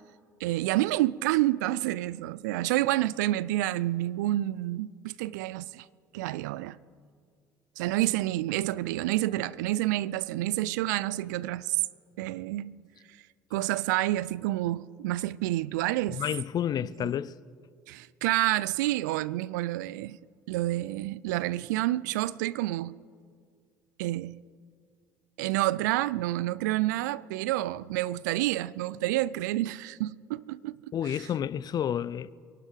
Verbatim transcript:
Eh, y a mí me encanta hacer eso. O sea, yo igual no estoy metida en ningún... ¿Viste qué hay? No sé. ¿Qué hay ahora? O sea, no hice ni... Eso que te digo. No hice terapia, no hice meditación, no hice yoga, no sé qué otras eh, cosas hay así como más espirituales. Mindfulness, tal vez. Claro, sí. O mismo lo de, lo de la religión. Yo estoy como... Eh, en otra, no, no creo en nada, pero me gustaría, me gustaría creer en algo. Uy, eso, me, eso eh,